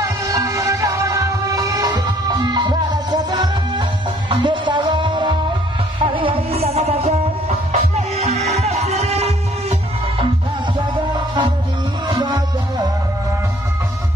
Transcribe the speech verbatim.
(no speech)